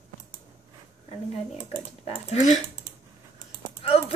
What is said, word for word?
I think I need to go to the bathroom. Oh.